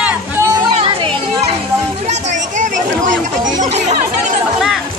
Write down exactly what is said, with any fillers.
Wala to, ikaw,